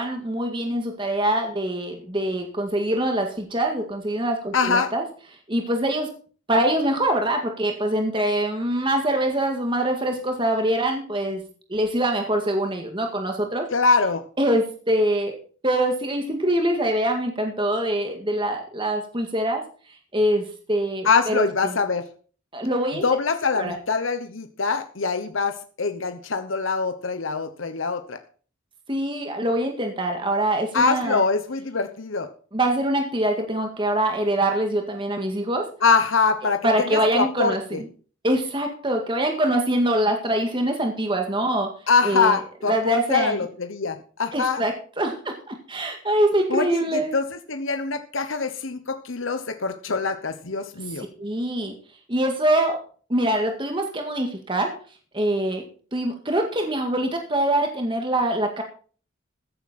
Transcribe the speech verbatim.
muy bien en su tarea de de conseguirnos las fichas, de conseguirnos las Ajá. corcholatas, y pues ellos para ellos mejor, ¿verdad? Porque, pues, entre más cervezas o más refrescos abrieran, pues, les iba mejor según ellos, ¿no? Con nosotros. Claro. Este, pero sí, está increíble esa idea, me encantó de de la las pulseras, este, Hazlo pero y vas a sí, ver. lo voy a Doblas a la intentar. mitad la liguita y ahí vas enganchando la otra, y la otra, y la otra. Sí, lo voy a intentar. Ahora es Hazlo, una es muy divertido. va a ser una actividad que tengo que ahora heredarles yo también a mis hijos, Ajá, para que para que tengas tu vayan aporte. conoci exacto, que vayan conociendo las tradiciones antiguas, ¿no? Eh, Ajá, tu las de aporte a la hace lotería. Ajá. exacto. Ay, está Oye, y increíble. entonces tenían una caja de cinco kilos de corcholatas, Dios mío. Sí, y eso, mira, lo tuvimos que modificar, eh, tuvim creo que mi abuelita todavía ha de tener la la ca